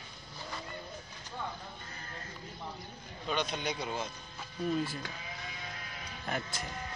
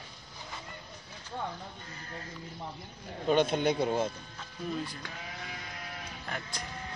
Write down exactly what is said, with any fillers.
थोड़ा थल्ले करो हाथ। अच्छा